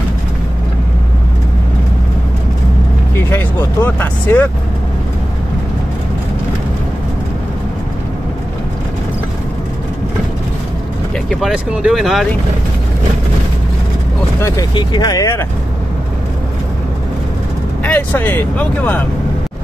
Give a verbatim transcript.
Aqui já esgotou, tá seco. E aqui parece que não deu em nada, hein? Tem uns tanques aqui que já era. É isso aí, vamos que vamos.